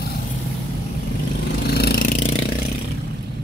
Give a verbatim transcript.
(no speech)